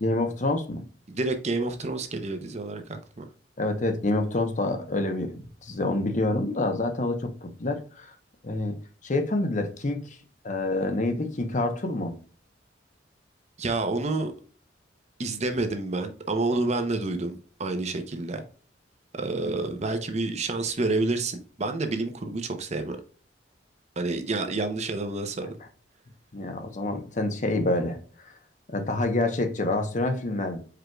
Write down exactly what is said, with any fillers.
Game of Thrones mu? Direkt Game of Thrones geliyor dizi olarak aklıma. Evet, evet, Game of Thrones da öyle bir dizi, onu biliyorum da zaten o da çok popüler. Ee, şey efendiler King e, neydi? King Arthur mu? Ya onu izlemedim ben ama onu ben de duydum aynı şekilde. Ee, belki bir şans verebilirsin. Ben de bilim kurgu çok sevmem. Hani ya, yanlış adamına sordum. Ya o zaman sen şey böyle e, daha gerçekçi, rasyonel filmler